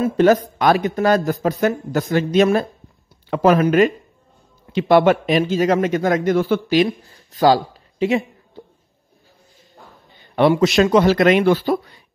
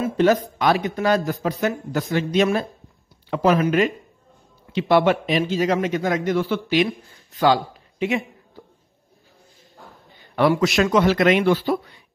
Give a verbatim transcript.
Plus are कितना है दस परसेंट, दस रख दिया हमने अपॉन हंड्रेड की पावर एन की जगह हमने कितना रख दिया दोस्तों तीन साल। ठीक है, तो अब हम क्वेश्चन को हल करेंगे दोस्तों।